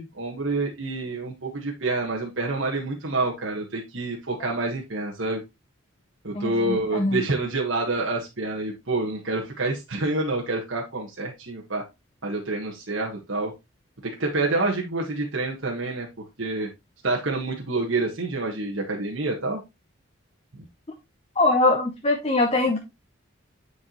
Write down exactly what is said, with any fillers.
ombro e e um pouco de perna, mas o perna eu malhei muito mal, cara. Eu tenho que focar mais em perna, sabe? Eu Entendi. tô Aham. deixando de lado a as pernas e, pô, não quero ficar estranho não, quero ficar como? Certinho pra fazer o treino certo, e tal. Vou ter que ter pegar até uma dica com você de treino também, né, porque você tá ficando muito blogueira, assim, de negócio de de academia, e tal? Pô, eu tipo assim, eu tenho